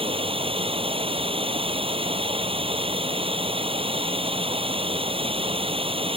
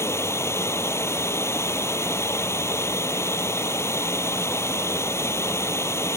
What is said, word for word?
(no speech)